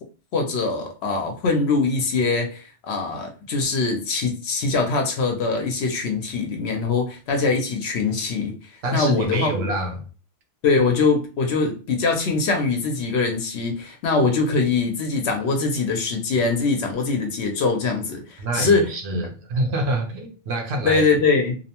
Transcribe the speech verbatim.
或者呃混入一些呃就是骑骑脚踏车的一些群体里面，然后大家一起群骑。但那是你没我的话，有啦。对，我就我就比较倾向于自己一个人骑，那我就可以自己掌握自己的时间，自己掌握自己的节奏，这样子。只那也是，是，那看来。对对对。